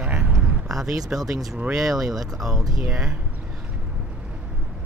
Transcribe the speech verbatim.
Wow, these buildings really look old here.